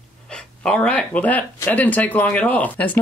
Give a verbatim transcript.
All right, well that, that didn't take long at all. That's